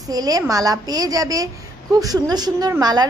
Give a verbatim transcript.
সেলে মালা পেয়ে যাবে, খুব সুন্দর সুন্দর মালার